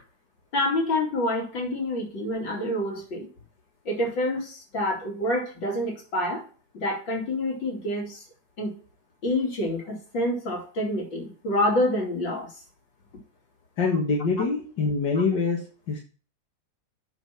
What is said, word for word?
Family can provide continuity when other roles fade. It affirms that worth doesn't expire, that continuity gives an aging a sense of dignity rather than loss. And dignity, in many ways, is